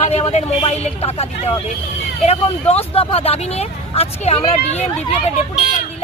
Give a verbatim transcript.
আমাদের মোবাইলের টাকা দিতে হবে, এরকম দশ দফা দাবি নিয়ে আজকে আমরা ডিএম ডিপিওকে ডেপুটেশন দিলাম।